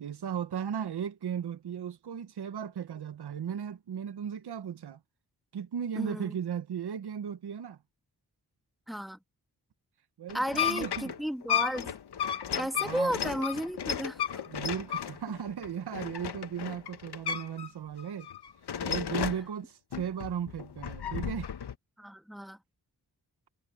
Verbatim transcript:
ऐसा होता है ना, एक गेंद होती है उसको ही छह बार फेंका जाता है। मैंने मैंने तुमसे क्या पूछा, कितनी गेंदें हम्म। फेंकी जाती है, एक गेंद होती है ना। हाँ। वही तो। अरे कितनी बॉल्स, ऐसा भी हाँ। होता है, मुझे नहीं पता। बिल्कुल। अरे यार, यही तो दिमाग को चौंका देने वाली सवाल है। एक गेंदे को छह बार हम फेंकते हैं, ठीक है। हाँ हाँ।